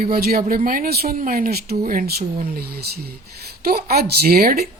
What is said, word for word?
બાજુ આપણે minus one minus two and so one લઈએ છીએ. તો આ ઝેડ